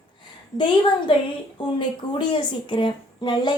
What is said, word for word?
தெய்வங்கள் உன்னை கூடிய சீக்கிரம் நல்ல